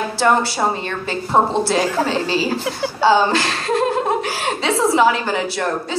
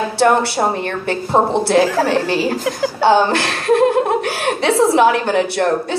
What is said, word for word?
Don't show me your big purple dick, maybe. um, this is not even a joke. This